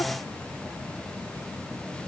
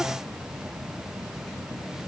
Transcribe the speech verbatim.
(no speech)